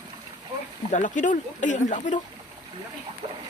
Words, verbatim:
Lalaki, Dol. Ay, ang laki, Dol.